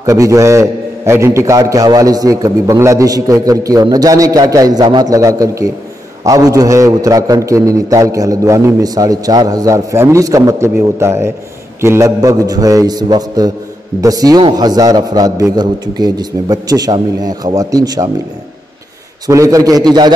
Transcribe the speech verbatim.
कभी जो है आइडेंटिटी कार्ड के हवाले से, कभी बांग्लादेशी कह करके और न जाने क्या क्या इल्ज़ामात लगा करके अब जो है उत्तराखंड के नैनीताल के हल्द्वानी में साढ़े चार हज़ार फैमिलीज़ का मतलब ये होता है कि लगभग जो है इस वक्त दसियों हज़ार अफराद बेघर हो चुके हैं, जिसमें बच्चे शामिल हैं, ख़वातीन शामिल हैं। इसको लेकर के एहतिजाज